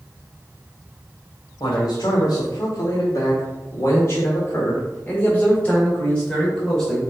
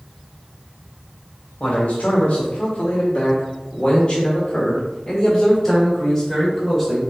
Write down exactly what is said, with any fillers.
While astronomers have calculated back when it should have occurred, and the observed time agrees very closely